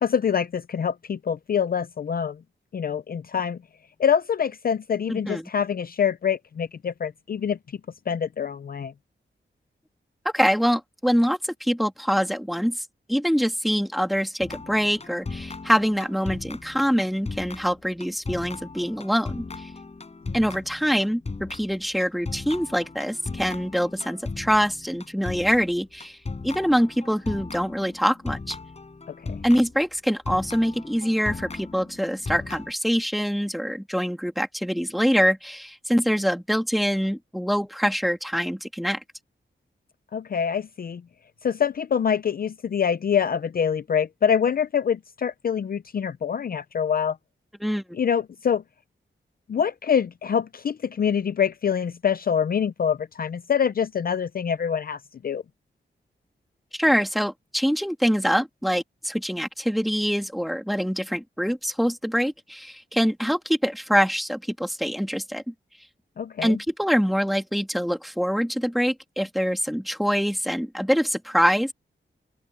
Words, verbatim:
how something like this could help people feel less alone, you know, in time. It also makes sense that even just Mhm. having a shared break can make a difference, even if people spend it their own way. Okay, well, when lots of people pause at once, even just seeing others take a break or having that moment in common can help reduce feelings of being alone. And over time, repeated shared routines like this can build a sense of trust and familiarity, even among people who don't really talk much. Okay. And these breaks can also make it easier for people to start conversations or join group activities later, since there's a built in, low pressure time to connect. Okay, I see. So some people might get used to the idea of a daily break, but I wonder if it would start feeling routine or boring after a while. Mm. You know, so what could help keep the community break feeling special or meaningful over time instead of just another thing everyone has to do? Sure. So changing things up, like switching activities or letting different groups host the break, can help keep it fresh so people stay interested. And Okay. people are more likely to look forward to the break if there's some choice and a bit of surprise